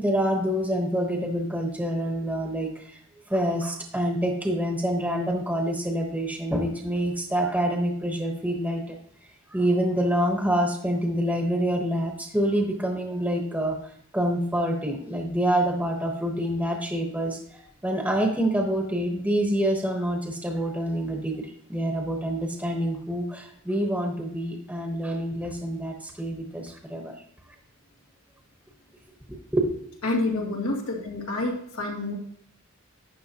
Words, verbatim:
There are those unforgettable cultural uh, like fest and tech events and random college celebration, which makes the academic pressure feel lighter. Even the long hours spent in the library or lab slowly becoming like uh, comforting, like they are the part of routine that shape us. When I think about it, these years are not just about earning a degree; they are about understanding who we want to be and learning lessons that stay with us forever. And you know, one of the things I find